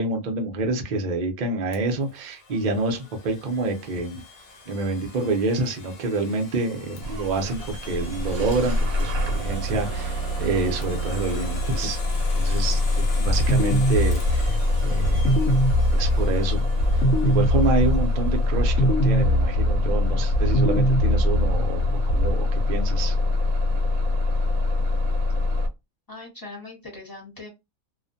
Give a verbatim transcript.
Hay un montón de mujeres que se dedican a eso y ya no es un papel como de que eh, me vendí por belleza, sino que realmente eh, lo hacen porque lo logran, porque su inteligencia eh, sobrepasan los límites. Entonces, eh, básicamente eh, es por eso. De igual forma hay un montón de crush que uno tiene, me imagino yo, no sé si solamente tienes uno o, o, o qué piensas. Ay, suena muy interesante.